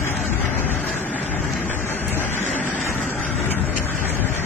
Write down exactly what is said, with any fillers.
(no speech)